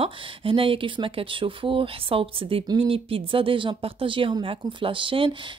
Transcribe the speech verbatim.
هنايا كيف ما كتشوفوا حصاوبت دي ميني بيتزا ديجا بارطاجيهم معكم في لاشين.